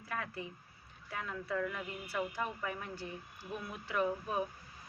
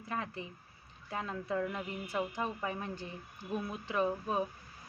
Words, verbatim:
राहते. त्यानंतर नवीन चौथा उपाय म्हणजे गोमूत्र व